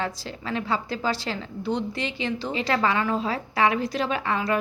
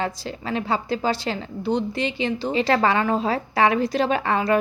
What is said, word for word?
আছে, মানে ভাবতে পারছেন দুধ দিয়ে কিন্তু এটা বানানো হয়, তার ভিতরে আবার আনারস